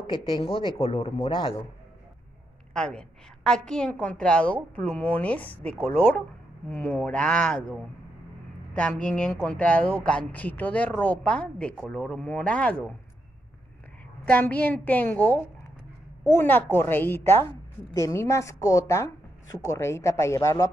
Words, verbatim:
que tengo de color morado. A ver, aquí he encontrado plumones de color morado. También he encontrado ganchito de ropa de color morado. También tengo una correíta de mi mascota, su correíta para llevarlo a